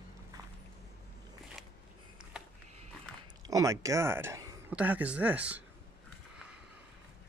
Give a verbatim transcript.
Oh my god. What the heck is this?